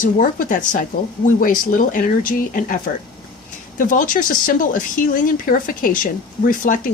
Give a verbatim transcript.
and work with that cycle, we waste little energy and effort. The vulture is a symbol of healing and purification, reflecting